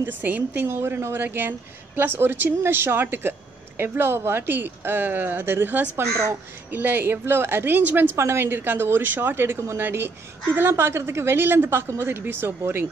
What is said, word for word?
the same thing over and over again. Plus ஒரு சின்ன ஷாட்டுக்கு எவ்வளோ வாட்டி அதை ரிஹர்ஸ் பண்ணுறோம், இல்லை எவ்வளோ அரேஞ்ச்மெண்ட்ஸ் பண்ண வேண்டியிருக்கு அந்த ஒரு ஷாட் எடுக்க முன்னாடி. இதெல்லாம் பார்க்குறதுக்கு வெளியிலேருந்து பார்க்கும்போது இட் பி ஸோ போரிங்.